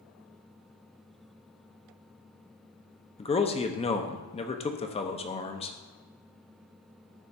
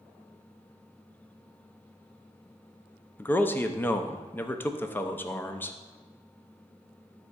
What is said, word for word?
The girls he had known never took the fellow's arms.